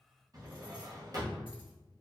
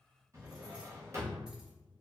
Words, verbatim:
(no speech)